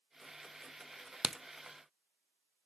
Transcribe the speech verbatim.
(no speech)